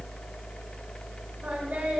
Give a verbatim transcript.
(no speech)